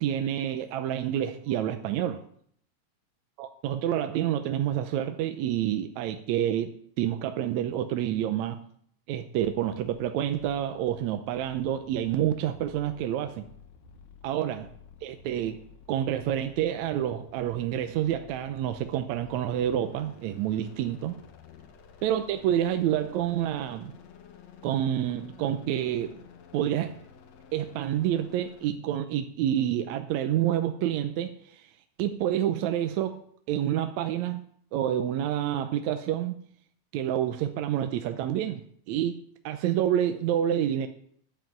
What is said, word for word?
tiene, habla inglés y habla español. Nosotros los latinos no tenemos esa suerte y hay que, tenemos que aprender otro idioma este, por nuestra propia cuenta o si no pagando y hay muchas personas que lo hacen. Ahora, este, con referente a los, a los ingresos de acá, no se comparan con los de Europa, es muy distinto, pero te podrías ayudar con la, con, con que podrías expandirte y, con, y, y atraer nuevos clientes y puedes usar eso en una página o en una aplicación que lo uses para monetizar también y haces doble, doble de dinero.